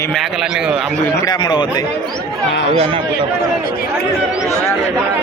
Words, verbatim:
ఈ మేకలన్నీ ఇప్పుడే అమ్మడం అవుతాయి.